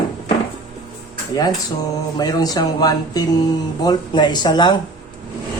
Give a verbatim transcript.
Ayan, so mayroon siyang one ten volt na isa lang.